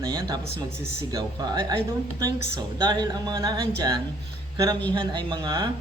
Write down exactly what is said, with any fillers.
na yan tapos magsisigaw ka. I, I don't think so. Dahil ang mga naandyan, karamihan ay mga